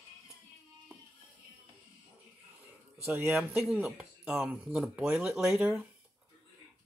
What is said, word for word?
So yeah, I'm thinking um, I'm gonna boil it later.